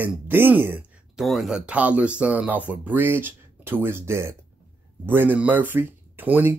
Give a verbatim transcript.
and then throwing her toddler son off a bridge to his death. Brennan Murphy, twenty